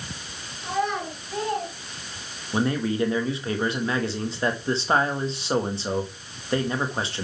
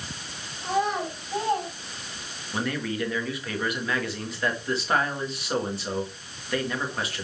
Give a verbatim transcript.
When they read in their newspapers and magazines that the style is so-and-so, they never question